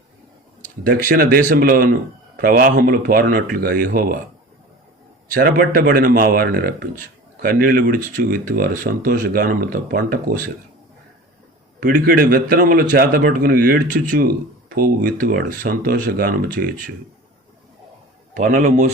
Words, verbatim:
దక్షిణ దేశంలోను ప్రవాహములు పోరనట్లుగా యెహోవా చెరపట్టబడిన మా వారిని రప్పించు. కన్నీళ్లు విడిచుచు విత్తువారు సంతోష గానములతో పంట కోసేది. పిడికిడి విత్తనములు చేతపట్టుకుని ఏడ్చుచు పోవు విత్తువాడు సంతోష గానము చేయొచ్చు. పనులు మోసి